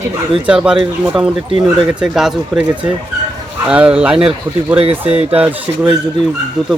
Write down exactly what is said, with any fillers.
দুই চার বাড়ির মোটামুটি টিন উঠে গেছে, গাছ উপরে গেছে আর লাইনের খুঁটি পড়ে গেছে। এটা শীঘ্রই যদি দ্রুত